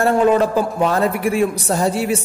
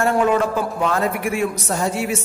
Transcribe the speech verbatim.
ങ്ങളോടൊപ്പം മാനവികതയും സഹജീവി